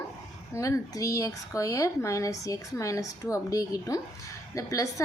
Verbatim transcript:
இங்கே three X square minus X minus two அப்படியே கிட்டும். இந்த ப்ளஸ்